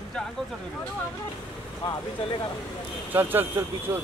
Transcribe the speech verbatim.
चल चल चल पीछे